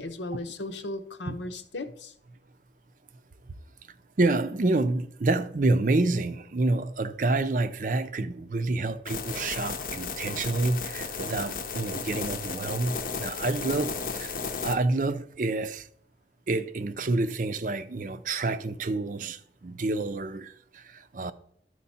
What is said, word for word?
as well as social commerce tips? Yeah, you know, that would be amazing. You know, a guide like that could really help people shop intentionally without, you know, getting overwhelmed. Now, I'd love, I'd love if it included things like, you know, tracking tools, deal alerts,